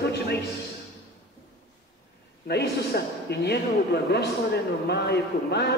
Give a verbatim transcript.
Doći na Isusa. Na Isusa i njegovu blagoslovenu majku Mariju.